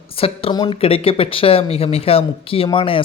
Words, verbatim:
சற்று முன் கிடைக்கப்பெற்ற மிக மிக முக்கியமான